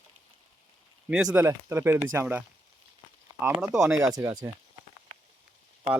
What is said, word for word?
নিয়ে এসো তাহলে তাহলে পেরে দিচ্ছি আমরা। আমরা তো অনেক আছে গাছে।